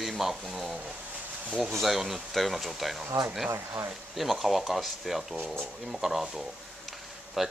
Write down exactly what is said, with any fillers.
今この防腐剤を塗ったような状態なんですね。で今乾かして、あと今からあと